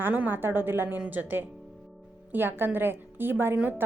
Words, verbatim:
ನಾನು ಮಾತಾಡೋದಿಲ್ಲ ನಿನ್ನ ಜೊತೆ, ಯಾಕಂದರೆ ಈ ಬಾರಿನೂ